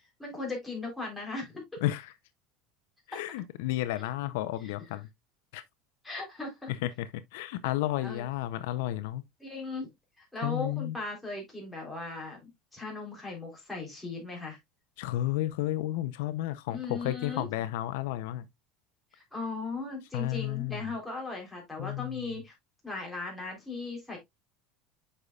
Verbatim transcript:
มันควรจะกินทุกวันนะคะ นี่แหละนะหัวอกเดียวกัน อร่อยแล้วอะ มันอร่อยเนาะ จริง แลใช้วคุณ่ ปาเคยกินแบบว่าชานมไข่มุกใส่ชีสไหมคะ? เคย เคย อุ๊ย ผมชอบมาก ขออง ผมเคยกินของ ืม Bear House อร่อยมาก อ๋อ ใชจริง ๆ Bear ่ House ก็อร่อยค่ะ แต่อืว่าก็มีม หลายร้านนะที่ใส่